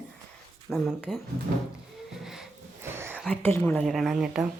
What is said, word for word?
നമുക്ക് വറ്റൽ മുളക് ഇടണം കേട്ടോ.